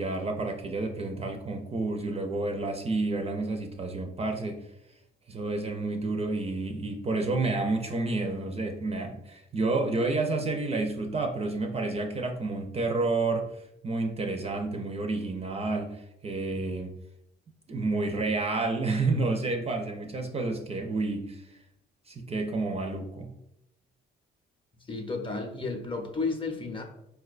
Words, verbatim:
para que ella se presentara al concurso y luego verla así, verla en esa situación, parce, eso debe ser muy duro y, y por eso me da mucho miedo, no sé, me da, yo, yo veía esa serie y la disfrutaba, pero sí me parecía que era como un terror muy interesante, muy original, eh, muy real, no sé, parce, muchas cosas que, uy, sí quedé como maluco. Sí, total. Y el plot twist del final,